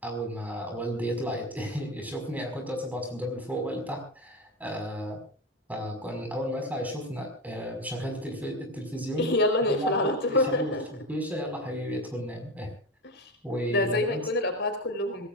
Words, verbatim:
اول ما والدي يطلع يت- يشوفني. أنا كنت اصلا بقعد في الدور اللي فوق واللي تحت. آه فكان اول ما يطلع يشوفنا آه شغال التلف- التلفزيون، يلا نقفل على يلا يخلي طول. الابلكيشن، يلا حبيبي ادخل نام. ده زي ما وبس. يكون الأبهات كلهم